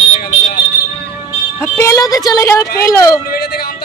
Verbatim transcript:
পেলো তো চলে গেল পেলো।